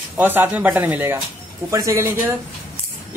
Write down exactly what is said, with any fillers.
और साथ में बटन मिलेगा। ऊपर से नीचे